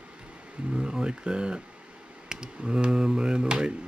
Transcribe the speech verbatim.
Not like that. Um, am I in the right